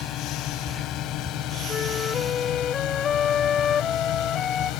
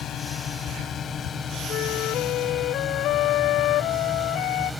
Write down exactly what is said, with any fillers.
(no speech)